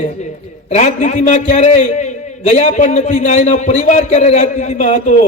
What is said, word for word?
રાજનીતિમાં ક્યારેય ગયા પણ નથી, ના એનો પરિવાર ક્યારે રાજનીતિમાં હતો.